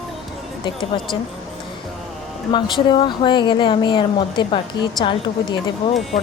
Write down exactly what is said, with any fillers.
দেখতে পাচ্ছেন। মাংস দেওয়া হয়ে গেলে আমি এর মধ্যে বাকি চালটুকু দিয়ে দেবো উপর